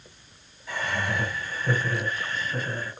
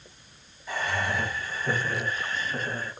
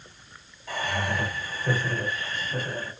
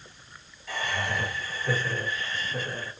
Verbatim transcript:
(no speech)